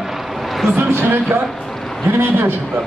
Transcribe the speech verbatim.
Kızım Şirekar yirmi yedi yaşında.